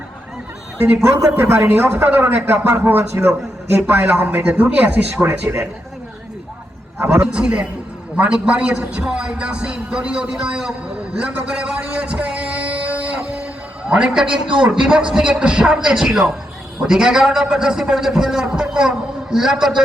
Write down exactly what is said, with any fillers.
তিনি গোল করতে পারেনি, অসাধারণ একটা পারফরম্যান্স ছিল এই পায়েল আহমেদের, দুটি অ্যাসিস্ট করেছিলেন। আবার ছিলেন মানিক বাড়িয়েছে ছয়, নাসিম দলীয় অধিনায়ক লক্ষ্য করে বাড়িয়েছে অনেকটা, কিন্তু ডিবক্স থেকে একটু সামনে ছিল। ওদিকে এগারো নম্বর জার্সি পরিহিত খেলোয়াড় খোকন লক্ষ্য